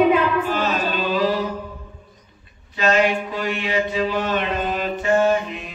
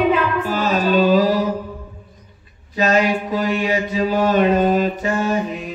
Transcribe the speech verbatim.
ใจकोई अजमाना चाहे